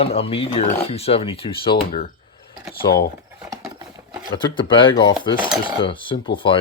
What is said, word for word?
A Meteor two seventy-two cylinder. So I took the bag off this just to simplify